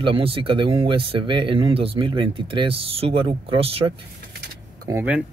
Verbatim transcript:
La música de un U S B en un dos mil veintitrés Subaru Crosstrek, como ven.